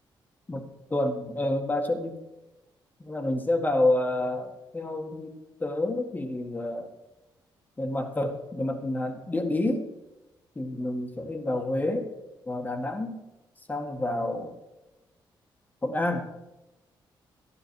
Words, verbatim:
Một tuần ờ, ba trận đi. Nên là mình sẽ vào ờ, theo như tớ thì ờ, về mặt vật về mặt ờ, địa lý thì mình sẽ đi vào Huế, vào Đà Nẵng, xong vào Hội An.